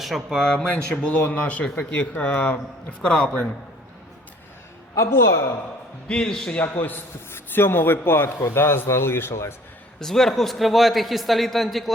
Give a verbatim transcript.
щоб менше було наших таких вкраплень. Або більше якось в цьому випадку, да, залишилось. Зверху вскриваєте хістоліт антикласичний.